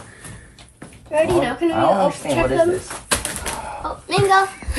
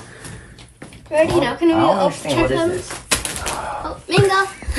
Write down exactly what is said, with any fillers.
Ready now? Can we all strip them? Oh, Mango.